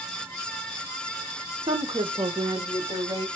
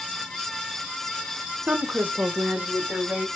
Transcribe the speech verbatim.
Some crystals land with their race